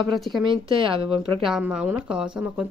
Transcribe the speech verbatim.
Praticamente avevo in programma una cosa, ma